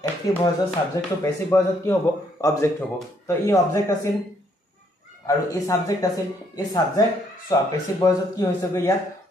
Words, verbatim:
active ভয়েসৰ সাবজেক্টটো passive ভয়েসত কি হ'ব object হ'ব তো ই অবজেক্ট আছিল আৰু ই সাবজেক্ট আছিল এই সাবজেক্ট সো পেসিভ ভয়েসত কি হৈছে ইয়াত